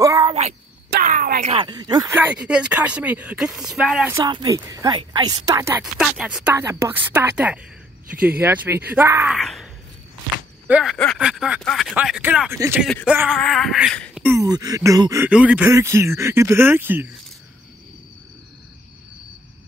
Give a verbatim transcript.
Oh my, oh my God, you're crazy, it's cursing me, get this fat ass off me. Hey, hey, stop that, stop that, stop that, Buck, stop that. You can't catch me. Ah! Ah, ah, ah, ah, ah, get out! Ah! Ooh, no, no, get back here, get back here.